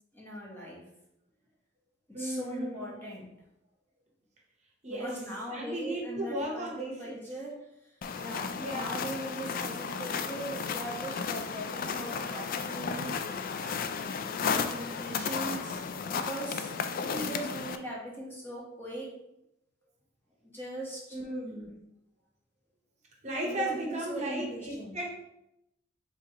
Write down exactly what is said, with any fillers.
in our life. It's so Mm-hmm. important because Yes, and we nowadays need in to the work on topic this. culture, yeah, Yeah. nowadays in this topic culture, we are just forgetting about discipline, and patience because nowadays we need everything so quick. Just Mm. Life has everything is become so like impatient. instant.